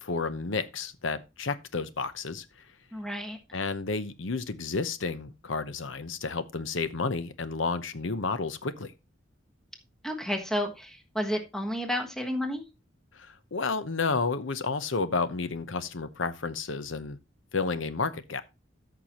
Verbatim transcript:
for a mix that checked those boxes, Right. and they used existing car designs to help them save money and launch new models quickly. Okay, so was it only about saving money? Well, no, it was also about meeting customer preferences and filling a market gap.